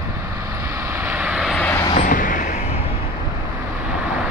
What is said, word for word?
(no speech)